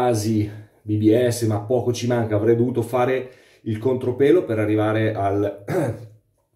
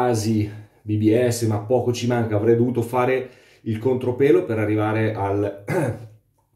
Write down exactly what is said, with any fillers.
quasi B B S, ma poco ci manca, avrei dovuto fare il contropelo per arrivare al